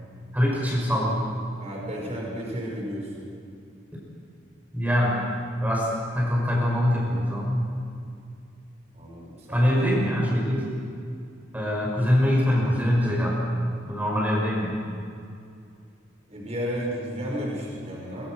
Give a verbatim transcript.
Tabii ki dışarı. Ha, beşer, beşeri biliyorsun. Yani biraz takıl takılmalık yapıyoruz ama. Anladım. Ben Sen evdeyim ya, şey değil. Ee, kuzenime gitmedim, kuzenim bize geldi. Normal evdeyim yani. e, bir ara önce kuzen demiştin yanına.